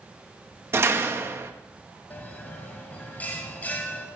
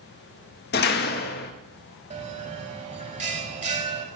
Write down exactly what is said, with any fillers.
(no speech)